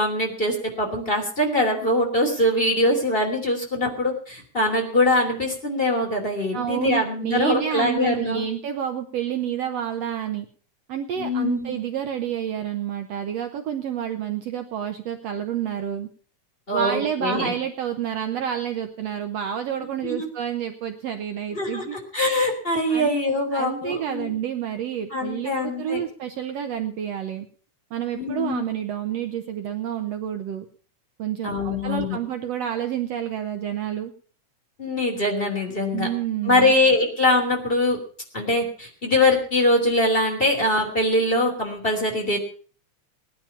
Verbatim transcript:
Nominate చేస్తే పాపం కష్టం కదా! ఫోటోస్, వీడియోస్ ఇవన్నీ చూసుకున్నప్పుడు తనకు గూడా అనిపిస్తుందేమో కదా! ఏంటిది అవును. అందరూ నేనే అన్నాను. ఒకలాగాను. "ఏంటే బాబు పెళ్లి నీదా వాళ్ళదా" అని. అంటే అంత హ్మ్. ఇదిగా రెడీ అయ్యారనమాట. అది గాక కొంచెం వాళ్ళు మంచిగా పాష్‌గా కలరున్నారు. వాళ్ళే బా ఓకే. హైలైట్ అవుతున్నారు. అందరూ ఆళ్ళనే జూస్తున్నారు. బావ చూడకుండా జూసుకో అని జెప్పొచ్చా నేనైతే. అన్ అయ్యయ్యో! అంతే పాపం. కదండీ మరి. పెళ్లి అంతే. కూతురు అంతే. స్పెషల్‌గా గనిపియాలి. మనం ఎప్పుడూ హ్మ్. ఆమెని డామినేట్ జేసే విధంగా ఉండగూడదు. కొంచెం అవతలోళ్ళ అవునవును. కంఫర్ట్ గూడా ఆలోచించాలి గదా జనాలు. నిజంగా. నిజంగా. హ్మ్. మరి ఇట్లా ఉన్నప్పుడు అంటే ఇదివరకి రోజుల్లో ఎలా అంటే ఆహ్, పెళ్ళిల్లో కంపల్సరీ ఇదే